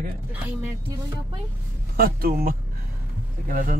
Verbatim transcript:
Ay, me tiro yo, pues. Tuma. Sige na doon.